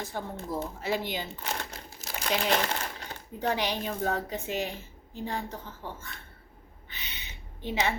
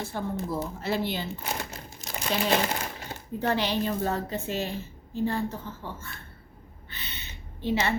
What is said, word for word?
sa munggo. Alam niyo yun. Kaya dito na inyong vlog kasi inaantok ako. Inaantok